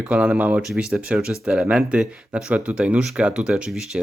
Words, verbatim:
wykonane mamy oczywiście te przejrzyste elementy, na przykład tutaj nóżka, a tutaj oczywiście